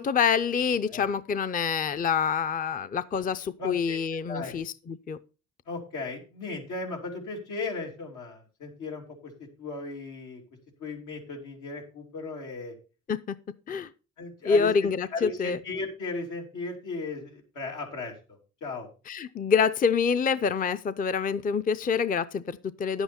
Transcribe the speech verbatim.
Molto belli, diciamo che non è la la cosa su Va bene cui mi dai. fisso di più. Okay, niente, eh, m'ha fatto piacere insomma sentire un po' questi tuoi questi tuoi metodi di recupero e e c a Io risen a ringrazio te. risentirti, a risentirti e s pre a presto. Ciao. Grazie mille, per me è stato veramente un piacere, grazie per tutte le do